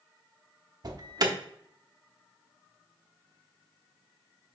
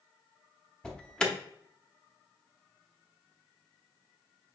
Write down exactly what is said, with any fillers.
(no speech)